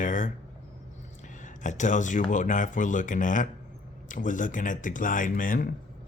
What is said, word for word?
there. That tells you what knife we're looking at. We're looking at the Glideman